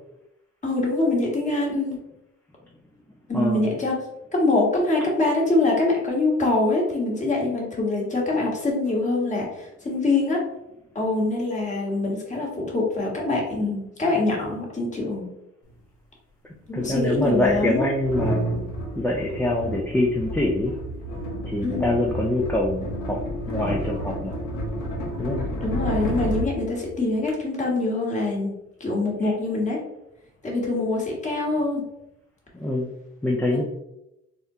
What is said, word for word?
Ừ đúng rồi, mình dạy tiếng Anh. Ừ, Ờ, mình dạy cho cấp một cấp hai cấp ba, nói chung là các bạn có nhu cầu ấy thì mình sẽ dạy, nhưng mà thường là cho các bạn học sinh nhiều hơn là sinh viên á. Ồ, nên là mình khá là phụ thuộc vào các bạn các bạn nhỏ ở trên trường. Thực ra Suy nếu nghĩ mà nhiều dạy tiếng lắm. Anh mà dạy theo để thi chứng chỉ ý, thì Ừ, người ta luôn có nhu cầu học ngoài trường học mà, đúng không? đúng rồi, nhưng mà giống như người ta sẽ tìm đến các trung tâm nhiều hơn là kiểu một một như mình đấy. Tại vì thường một một sẽ cao hơn. Ừ. Mình thấy